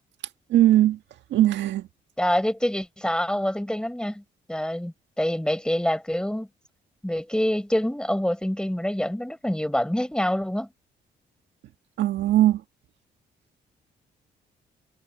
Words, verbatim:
Ừ. Trời ơi, chứ, chứ chị sợ overthinking lắm nha. Trời ơi, tại vì mẹ chị là kiểu bị cái chứng overthinking mà nó dẫn đến rất là nhiều bệnh khác nhau luôn á. Ồ.